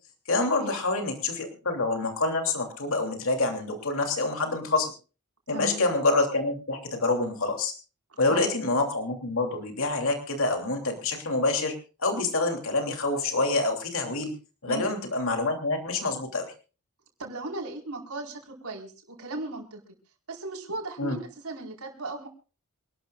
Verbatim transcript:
كمان برضه حاولي إنِّك تشوفي أكتر لو المقال نفسه مكتوب أو متراجع من دكتور نفسي أو حد متخصص، ما يبقاش إمم. كده مجرد كلام بيحكي تجاربهم وخلاص. ولو لقيتِ إن موقع ممكن برضه بيبيع علاج كده أو منتج بشكل مباشر أو بيستخدم كلام يخوّف شوية أو فيه تهويل، غالبًا إمم. بتبقى المعلومات هناك مش مضبوطة أوي. طب لو أنا لقيت مقال شكله كويس وكلامه منطقي، بس مش واضح مين إمم. أساسًا اللي كاتبه أو